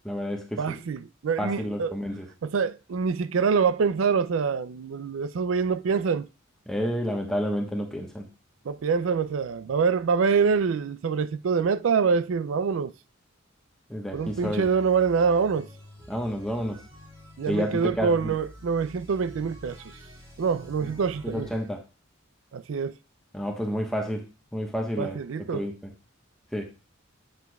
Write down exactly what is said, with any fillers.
La verdad es que sí. Fácil. Güey, Fácil ni- lo convences. o sea, ni siquiera lo va a pensar, o sea, esos güeyes no piensan. Eh, lamentablemente no piensan. No piensan, o sea, va a ver, va a ver el sobrecito de meta, va a decir, vámonos. De Por aquí un pinche soy. dedo no vale nada, vámonos. Vámonos, vámonos. Ya Y me ya tú te quedo quedas. con no- novecientos veinte mil pesos. No, novecientos ochenta mil. ochenta. Así es. No, pues muy fácil. Muy fácil la que Facilito. tuviste. Sí.